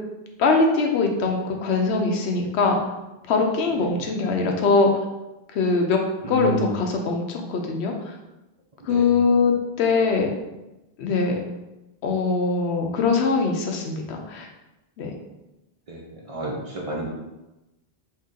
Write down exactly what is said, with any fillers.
빨리 뛰고 있던 그 관성이 있으니까 바로 게임 멈춘 게 아니라 더 그 몇 걸음 더 가서 멈췄거든요. 그때 네. 어 그런 상황이 있었습니다. 네. 네. 아 진짜 많이